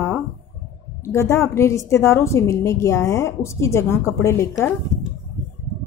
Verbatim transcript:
गधा अपने रिश्तेदारों से मिलने गया है, उसकी जगह कपड़े लेकर